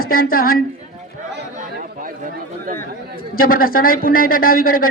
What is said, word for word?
त्यांचा हंड जबरदस्त चढाई पुन्हा एकदा डावीकडे